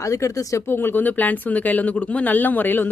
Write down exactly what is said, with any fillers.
அதுக்கு அடுத்த ஸ்டெப் உங்களுக்கு வந்து பிளான்ட்ஸ் வந்து கையில வந்து கொடுக்கும்போது நல்ல முறையில் வந்து